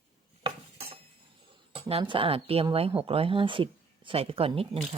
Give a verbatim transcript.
น้ำสะอาดเตรียมไว้หกร้อยห้าสิบใส่ไปก่อนนิดนึงค่ะ